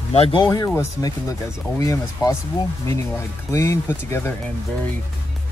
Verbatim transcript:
My goal here was to make it look as O E M as possible, meaning like clean, put together, and very